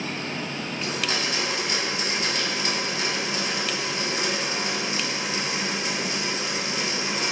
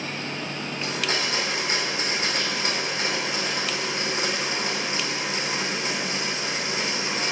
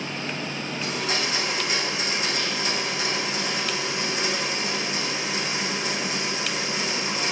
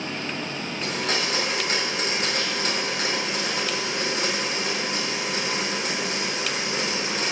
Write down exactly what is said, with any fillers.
(no speech)